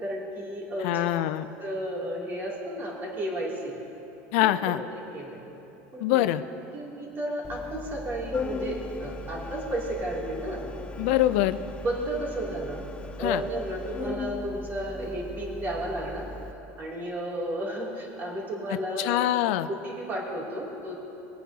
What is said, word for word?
कारण की अ, जे हां. तुमचं हे असतं ना आपला के-वाय-सी ते हां, हां. पूर्ण केलंय. पण बरं. म्हणतात की मी तर आताच सकाळी म्हणजे अ, आताच पैसे काढले ना. मग बरोबर. बंद कसं झालं? अ, हां. तर ना तुम्हाला तुमचं हे पिन द्यावा लागणार आणि अ, आम्ही तुम्हाला अच्छा. ओ-टी-पी पाठवतो. तो